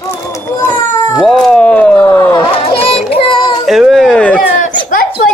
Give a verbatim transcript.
Wow! Evet.